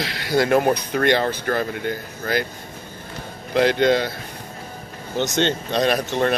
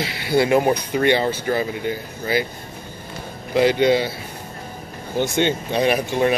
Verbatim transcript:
and then no more three hours of driving a day, right? But uh, we'll see. I have to learn how